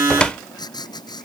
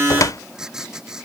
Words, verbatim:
(no speech)